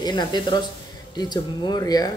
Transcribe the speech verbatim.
Ini nanti terus dijemur ya.